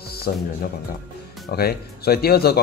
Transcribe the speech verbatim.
生人的广告。OK， 所以第二则广